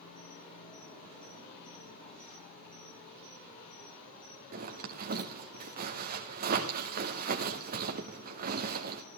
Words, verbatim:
(no speech)